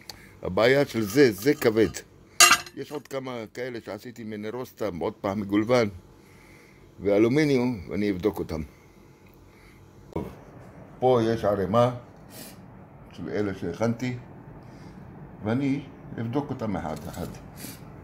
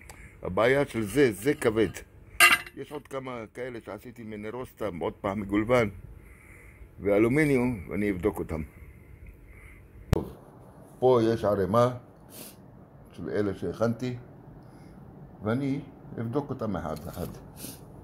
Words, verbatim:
הבעיה של זה, זה כבד. יש עוד כמה כאלה שעשיתי מנרוסטה, עוד פעם מגולבן ואלומיניום, ואני אבדוק אותם. טוב, פה יש ערימה של אלה שהכנתי, ואני אבדוק אותם אחד אחד.